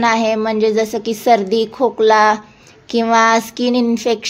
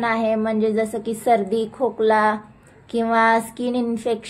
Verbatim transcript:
आहे, म्हणजे जसं की सर्दी, खोकला किंवा स्किन इन्फेक्शन